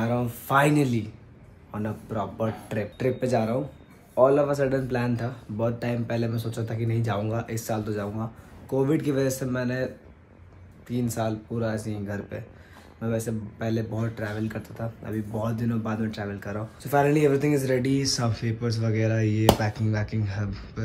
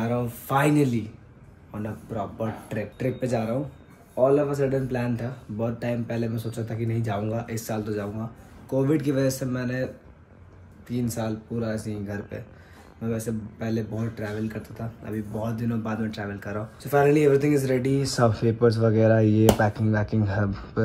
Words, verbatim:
जा रहा हूँ finally on a proper trip trip पे जा रहा हूँ। All of a sudden plan था, बहुत टाइम पहले मैं सोचा था कि नहीं जाऊँगा, इस साल तो जाऊँगा। कोविड की वजह से मैंने तीन साल पूरा ऐसे ही घर पे, मैं वैसे पहले बहुत ट्रैवल करता था, अभी बहुत दिनों बाद में ट्रैवल कर रहा हूँ। So finally everything is ready, सब पेपर्स वगैरह, ये पैकिंग वैकिंग है।